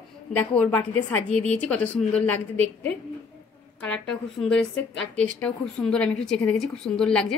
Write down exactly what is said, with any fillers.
দেখো ওর বাটিতে সাজিয়ে দিয়েছি, কত সুন্দর লাগছে দেখতে। কালারটাও খুব সুন্দর এসছে আর টেস্টটাও খুব সুন্দর। আমি একটু চেখে দেখেছি, খুব সুন্দর লাগছে।